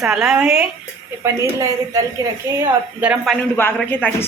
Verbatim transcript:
डाला है ये पनीर ले तल के रखे और गर्म पानी में डुबा के रखे ताकि